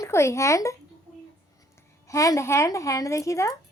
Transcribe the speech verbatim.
কই hand hand hand hand দেখি দাও।